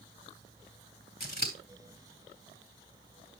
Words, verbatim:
(no speech)